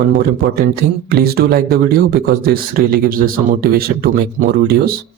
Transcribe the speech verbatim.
One more important thing, please do like the video because this really gives us some motivation to make more videos.